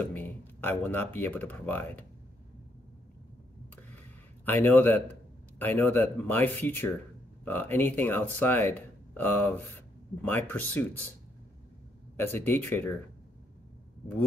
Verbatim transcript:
of me, I will not be able to provide. I know that I know that my future, uh, anything outside of my pursuits as a day trader, will